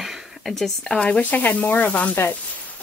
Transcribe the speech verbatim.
I just, oh, I wish I had more of them, but